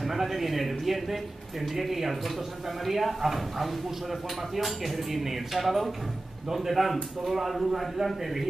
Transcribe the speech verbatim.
La semana que viene, el viernes, tendría que ir al Puerto Santa María a, a un curso de formación que es el viernes y el sábado, donde dan todos los alumnos ayudantes elegidos